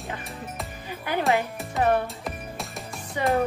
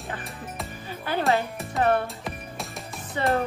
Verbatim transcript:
Anyway, so so